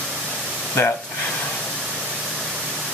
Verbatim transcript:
that